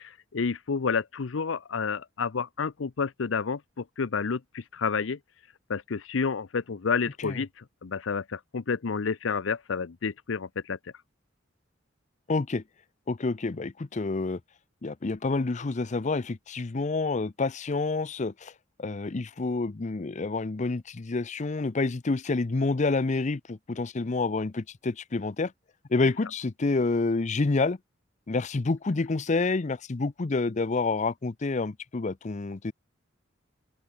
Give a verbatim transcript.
Et il faut, voilà, toujours, heu, avoir un compost d'avance pour que, bah, l'autre puisse travailler. Parce que si en fait, on veut aller trop OK. vite, bah, ça va faire complètement l'effet inverse, ça va détruire, en fait, la terre. OK. OK, OK. Bah, écoute, heu, il y a il y a pas mal de choses à savoir effectivement, heu, patience, heu il faut, mmh, avoir une bonne utilisation, ne pas hésiter aussi à aller demander à la mairie pour potentiellement avoir une petite aide supplémentaire. Et bah, écoute, c'était, heu, génial. Merci beaucoup des conseils, merci beaucoup de d'avoir raconté un petit peu, bah, ton tes